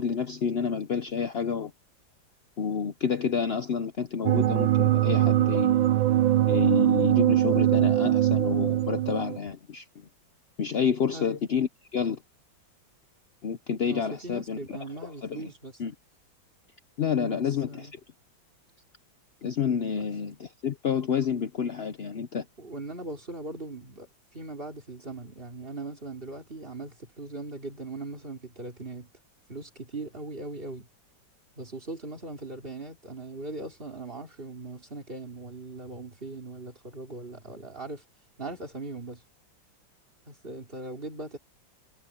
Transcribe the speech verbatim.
لنفسي ان انا ما اقبلش اي حاجه و- وكده كده انا اصلا مكانتي موجوده، ممكن اي حد ي- ي- يجيب لي شغل تاني احسن ومرتب اعلى يعني. مش مش اي فرصه ايوه. تجي لي يلا، ممكن ده يجي على اصل في حساب ناس بيبقى نجاح همها وحساب ايه. الفلوس بس. مم. لا لا في لا، لازم ناس. تحسب، لازم آه، تحسبها وتوازن بين كل حاجه يعني انت. وان انا بوصلها برضو ب- فيما بعد في الزمن. يعني انا مثلا دلوقتي عملت فلوس جامدة جدا وانا مثلا في التلاتينات، فلوس كتير قوي قوي قوي. بس وصلت مثلا في الاربعينات، انا ولادي اصلا انا معرفش هم في سنة كام ولا بقوا فين ولا اتخرجوا ولا ولا عارف. انا عارف اساميهم بس. بس انت لو جيت بقى